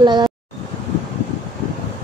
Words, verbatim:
लगा